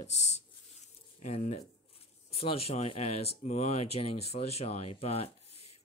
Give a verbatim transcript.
and Fluttershy as Mariah Jennings Fluttershy, but